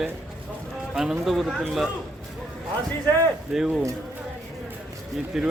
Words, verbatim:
അനന്തപുരത്തുള്ള ദൈവവും ഈ തിരു